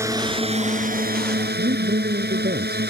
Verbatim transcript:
What are you doing?